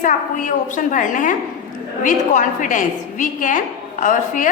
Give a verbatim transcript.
आपको ये ऑप्शन भरने हैं। With confidence we can our fear